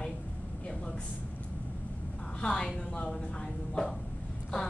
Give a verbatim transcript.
it looks uh, high and then low and then high and then low.